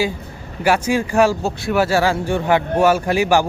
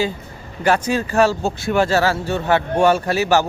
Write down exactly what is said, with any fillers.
গাছির খাল, বক্সিবাজার, আঞ্জুরহাট, বোয়ালখালী, বাবু